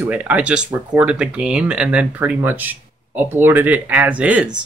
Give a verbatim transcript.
to it. I just recorded the game and then pretty much uploaded it as is.